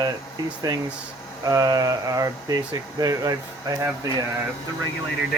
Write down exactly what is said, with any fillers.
Uh, these things uh, are basic. I've, I have the uh, the regulator down.